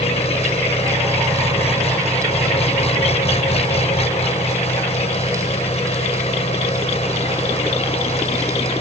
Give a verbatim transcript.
(no speech)